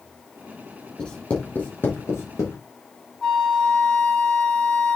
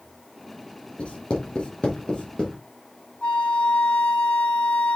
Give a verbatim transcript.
(no speech)